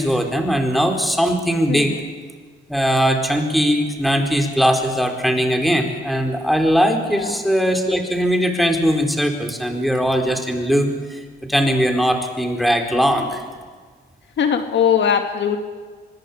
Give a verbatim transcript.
two of them, and now something big, uh, chunky nineties glasses are trending again. And I like it's, uh, it's like social media trends move in circles, and we are all just in loop, pretending we are not being dragged along. Oh, absolutely.